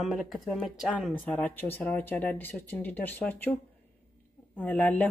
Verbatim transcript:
ምልክት በመጫን መሰራቸው ስራዎች አዳዲሶች እንዲደርሷችሁ ላለ